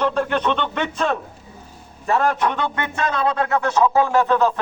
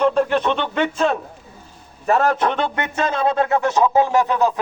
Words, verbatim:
সুযোগ দিচ্ছেন, যারা সুযোগ দিচ্ছেন আমাদের কাছে সকল মেসেজ আছে।